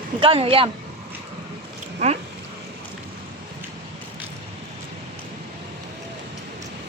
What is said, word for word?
Magkano yan? Hmm?